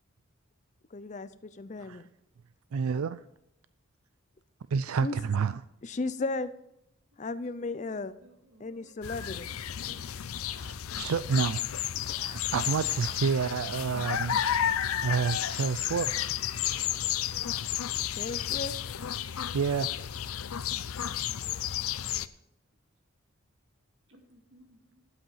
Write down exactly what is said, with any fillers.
Because you got speech impediment. Yeah. What are you talking about? She said, have you met uh, any celebrity? No. Aku mah sih um Facebook. Facebook? Yeah.